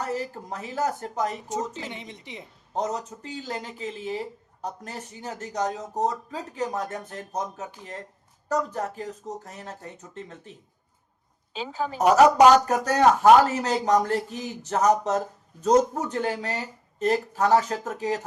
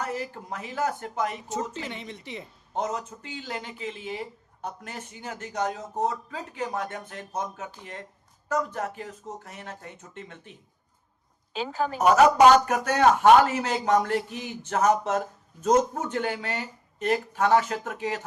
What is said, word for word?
एक महिला सिपाही को छुट्टी नहीं मिलती है और वह छुट्टी लेने के लिए अपने सीनियर अधिकारियों को ट्वीट के माध्यम से इन्फॉर्म करती है, तब जाके उसको कहीं ना कहीं छुट्टी मिलती है। Incoming. और अब बात करते हैं हाल ही में एक मामले की, जहां पर जोधपुर जिले में एक थाना क्षेत्र के